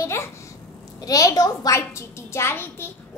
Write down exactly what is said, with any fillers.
Red और white चींटी जा रही थी।